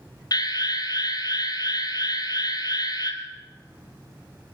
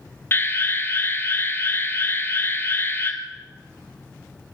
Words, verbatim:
(no speech)